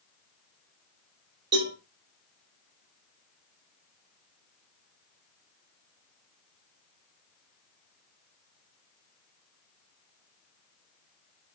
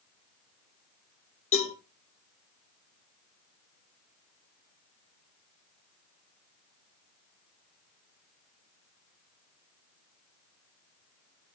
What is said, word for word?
(no speech)